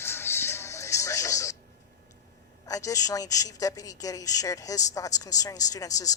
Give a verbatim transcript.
Additionally, Chief Deputy Getty shared his thoughts concerning students'